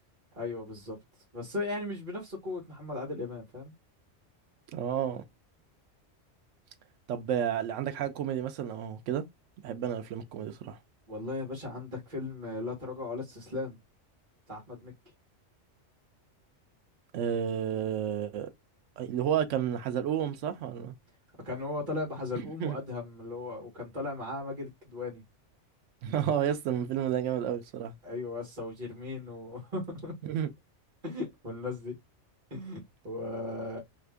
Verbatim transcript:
ايوه بالظبط. بس هو يعني مش بنفس قوة محمد عادل امام، فاهم؟ اه. طب آه، اللي عندك حاجة كوميدي مثلا او كده؟ بحب انا الافلام الكوميدي صراحة. والله يا باشا عندك فيلم لا تراجع ولا استسلام بتاع احمد مكي. آه... اللي هو كان حزلقوم صح ولا؟ كان هو طالع بحزلقوم وادهم اللي هو، وكان طالع معاه ماجد الكدواني. اه يا اسطى الفيلم ده جامد قوي بصراحة. ايوه بس وجيرمين و... والناس دي. و...